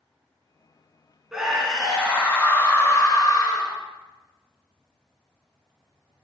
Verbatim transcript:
(no speech)